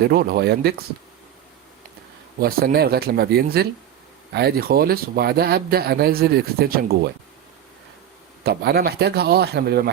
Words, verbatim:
اللي هو ياندكس واستناه لغايه لما بينزل عادي خالص، وبعدها ابدا انزل الاكستنشن جواه. طب انا محتاجها اه احنا بنبقى